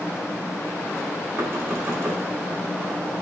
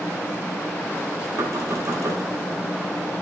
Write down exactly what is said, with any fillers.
(no speech)